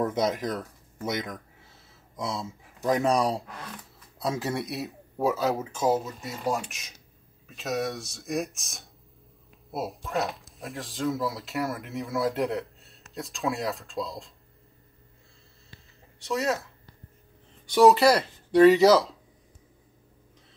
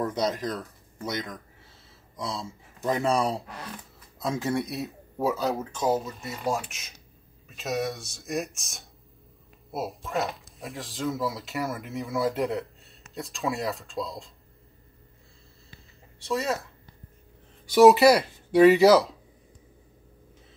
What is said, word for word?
more of that here later. Um, right now, I'm going to eat what I would call would be lunch, because it's, oh crap, I just zoomed on the camera and didn't even know I did it. It's twenty after twelve. So yeah. So okay, there you go.